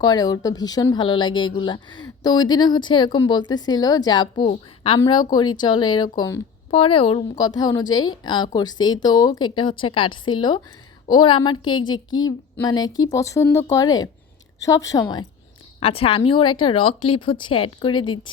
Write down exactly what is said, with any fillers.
করে, ওর তো ভীষণ ভালো লাগে এগুলা। তো ওই দিনে হচ্ছে এরকম বলতেছিল যে আপু আমরাও করি চলো এরকম, পরে ওর কথা অনুযায়ী করছি। তো ও কেকটা হচ্ছে কাটছিল। ওর আমার কেক যে কি মানে কি পছন্দ করে সব সময়। আচ্ছা আমি ওর একটা র ক্লিপ হচ্ছে অ্যাড করে দিচ্ছি।